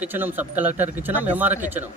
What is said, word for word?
ఇచ్చినాం, సబ్ కలెక్టర్కి ఇచ్చినాం, ఎంఆర్ఓకి ఇచ్చినాం.